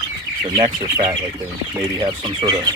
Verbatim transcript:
their necks are fat, like they maybe have some sort of